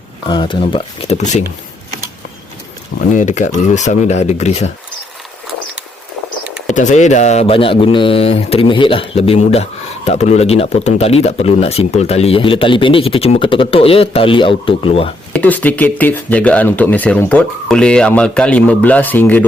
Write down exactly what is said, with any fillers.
Ah, tu nampak kita pusing. Maknanya dekat reversal ni dah ada grease lah. Macam saya dah banyak guna trimmer head lah, lebih mudah. Tak perlu lagi nak potong tali, tak perlu nak simpul tali ya. Bila tali pendek kita cuma ketuk-ketuk je, tali auto keluar. Itu sedikit tips jagaan untuk mesin rumput. Boleh amalkan lima belas hingga